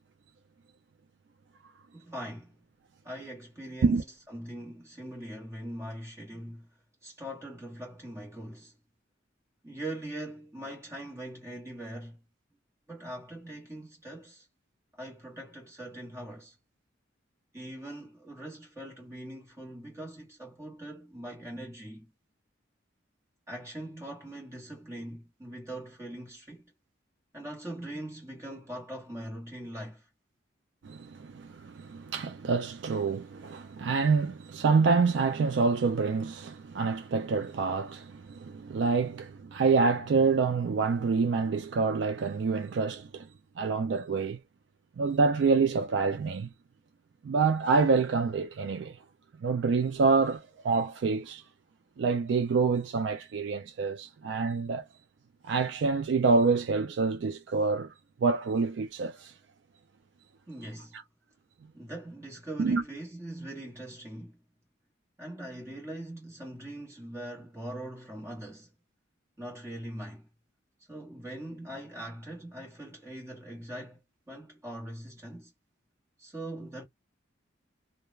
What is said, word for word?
Fine. I experienced something similar when my schedule started reflecting my goals. Earlier, my time went anywhere, but after taking steps, I protected certain hours. Even rest felt meaningful because it supported my energy. Action taught me discipline without feeling strict, and also dreams become part of my routine life. That's true. And sometimes actions also brings unexpected paths. Like I acted on one dream and discovered like a new interest along that way. You know, that really surprised me. But I welcomed it anyway. You know, dreams are not fixed. Like they grow with some experiences and actions. It always helps us discover what truly fits us. Yes, that discovery phase is very interesting, and I realized some dreams were borrowed from others, not really mine. So when I acted, I felt either excitement or resistance. So that